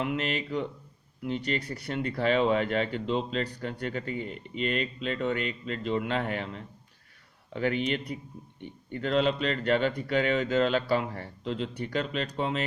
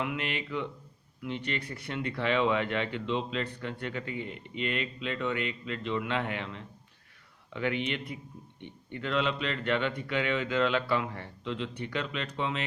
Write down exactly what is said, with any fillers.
हमने एक नीचे एक सेक्शन दिखाया हुआ है जहाँ कि दो प्लेट्स कंसीडर करते हैं, ये एक प्लेट और एक प्लेट जोड़ना है हमें। अगर ये थिक इधर वाला प्लेट ज़्यादा थिकर है और इधर वाला कम है, तो जो थिकर प्लेट को हमें